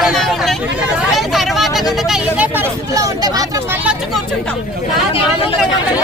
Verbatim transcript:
తర్వాత కనుక ఇదే పరిస్థితిలో ఉంటే మాత్రం మళ్ళీ వచ్చి కూర్చుంటాం.